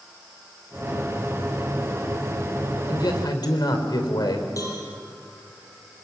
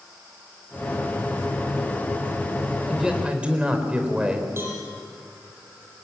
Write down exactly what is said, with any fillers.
And yet I do not give way.